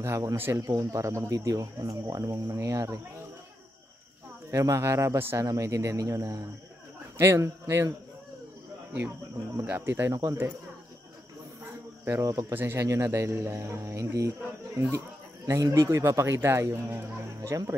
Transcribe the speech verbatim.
maghawak ng cellphone para mag-video ng kung anong nangyayari. Pero mga karabas, sana maintindihan ninyo na ngayon, ngayon mag-update tayo ng konti. Pero pagpasensyahan nyo na dahil uh, hindi hindi na hindi ko ipapakita yung uh, syempre